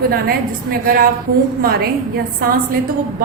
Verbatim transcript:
बनाना है जिसमें अगर आप फूंक मारें या सांस लें तो वो